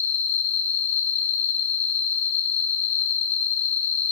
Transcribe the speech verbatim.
(no speech)